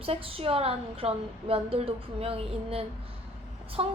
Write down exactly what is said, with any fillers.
섹슈얼한 그런 면들도 분명히 있는 성